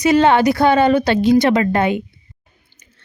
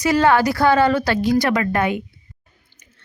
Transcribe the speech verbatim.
సిల్ల అధికారాలు తగ్గించబడ్డాయి.